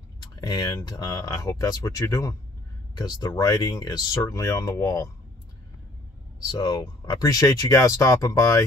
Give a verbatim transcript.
And uh, I hope that's what you're doing, because the writing is certainly on the wall. So I appreciate you guys stopping by.